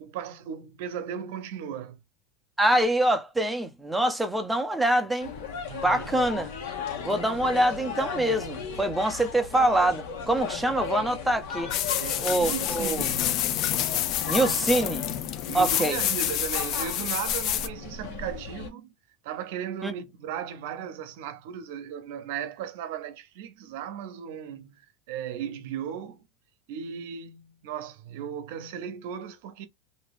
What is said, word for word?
o, o pesadelo continua. Aí, ó, tem. Nossa, eu vou dar uma olhada, hein? Bacana. Vou dar uma olhada então mesmo. Foi bom você ter falado. Como que chama? Eu vou anotar aqui. O... o... Youcine. Ok. Eu do nada eu não conhecia esse aplicativo. Tava querendo hum. me livrar de várias assinaturas. Eu, na época eu assinava Netflix, Amazon, é, H B O. E, nossa, eu cancelei todas porque